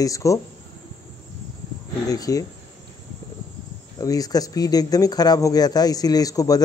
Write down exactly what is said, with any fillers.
इसको देखिए, अभी इसका स्पीड एकदम ही ख़राब हो गया था, इसीलिए इसको बदल